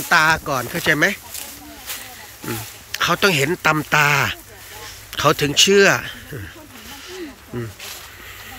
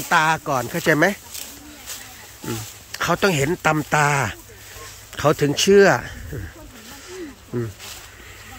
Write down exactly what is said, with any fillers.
ตาก่อนเข้าใจไหมเขาต้องเห็นตำตาเขาถึงเชื่อ